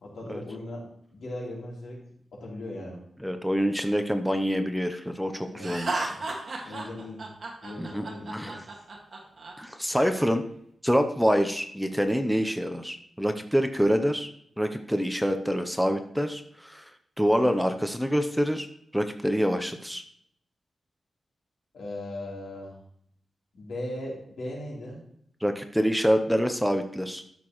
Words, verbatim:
Hatta böyle Evet. oyuna girer girmez direkt atabiliyor yani. Evet, oyunun içindeyken ban yiyebiliyor herifler. O çok güzel olmuş. Cypher'ın Trapwire yeteneği ne işe yarar? Rakipleri kör eder, rakipleri işaretler ve sabitler, duvarların arkasını gösterir, rakipleri yavaşlatır. Ee, B, B neydi? Rakipleri işaretler ve sabitler.